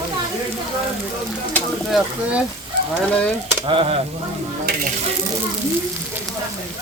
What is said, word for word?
আছে হ্যাঁ হ্যাঁ